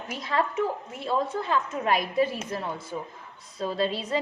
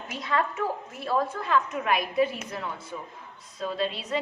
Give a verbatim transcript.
we have to we also have to write the reason also. So the reason